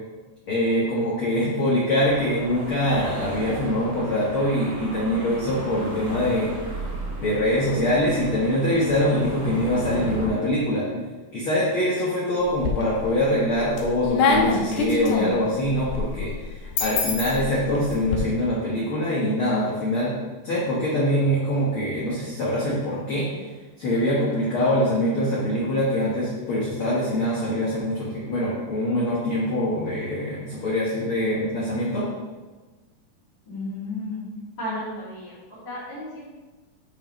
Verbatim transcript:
eh, como que publicar que nunca había firmado un contrato y, y también lo hizo por el tema de, de redes sociales y también lo entrevistaron y dijo que no iba a estar en ninguna película. Y sabes que eso fue todo como para poder arreglar todos los problemas que se hicieron y algo así, ¿no? Porque al final ese actor se terminó siendo en la película y nada, al final, ¿sabes por qué? También es como que, no sé si sabrás el por qué se había complicado el lanzamiento de esta película que antes pues estaba destinada a salir hace mucho tiempo, bueno, con un menor tiempo de, se podría decir, de lanzamiento. Mm, ah, no sabía. O sea, es decir,